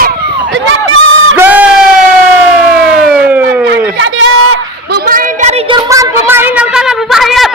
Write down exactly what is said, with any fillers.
Gol! Jadi pemain dari Jerman, pemain yang sangat berbahaya.